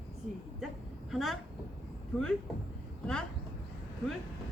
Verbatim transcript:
시작. 하나, 둘, 하나, 둘,